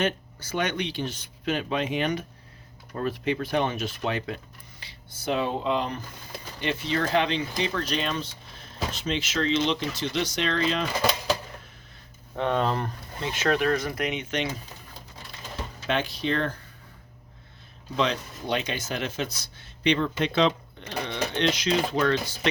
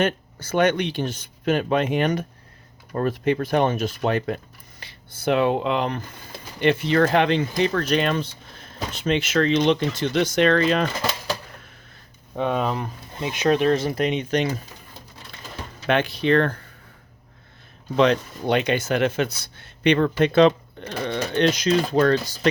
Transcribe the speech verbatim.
it slightly, you can just spin it by hand or with a paper towel and just wipe it. So um, if you're having paper jams, just make sure you look into this area. Um, make sure there isn't anything back here. But like I said, if it's paper pickup uh, issues where it's